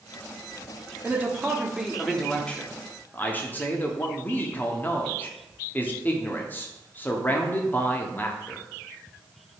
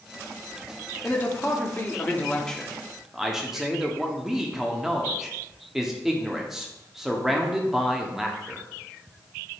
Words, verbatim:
In the topography of intellection, I should say that what we call knowledge is ignorance surrounded by laughter.